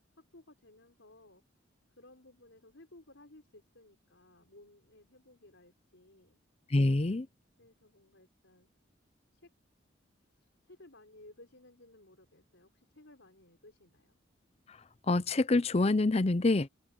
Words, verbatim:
확보가 되면서 그런 부분에서 회복을 하실 수 있으니까 몸의 회복이랄지. 네. 그래서 뭔가 일단 책 책을 많이 읽으시는지는 모르겠어요. 혹시 책을 많이 읽으시나요? 어 책을 좋아는 하는데